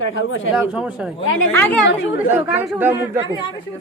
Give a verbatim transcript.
সমস্যা নেই।